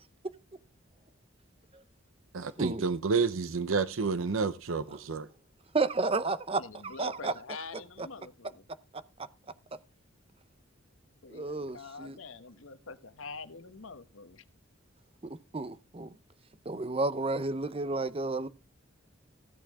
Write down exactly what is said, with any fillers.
I think them glizzies done got you in enough trouble, sir. Oh, shit. Don't be walking around here looking like uh